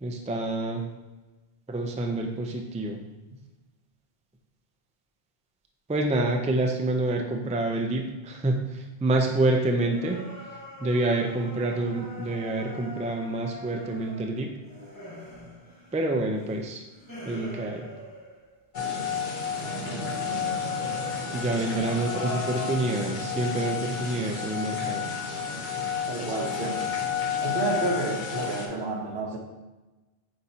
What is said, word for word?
Está rozando el positivo. Pues nada, qué lástima no haber comprado el dip más fuertemente. Debía haber comprado, debía haber comprado más fuertemente el dip. Pero bueno, pues es lo que hay. Ya vendrán otras oportunidades, siempre hay oportunidades en el mercado. Tal cual, sí. Al final creo que es lo que hacemos antes, ¿no?